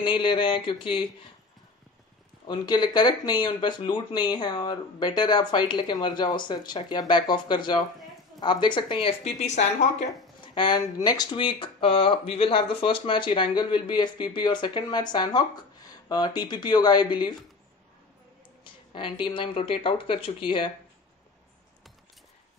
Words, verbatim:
नहीं ले रहे हैं क्योंकि उनके लिए करेक्ट नहीं है, उन पास लूट नहीं है और बेटर है आप फाइट लेके मर जाओ, उससे अच्छा कि आप बैक ऑफ कर जाओ। आप देख सकते हैं ये एफ पी पी सैनहॉक है and next week we will have the first match इरांगल will be F P P और second match Sanhok T P P होगा I believe. And team nine rotate out कर चुकी है।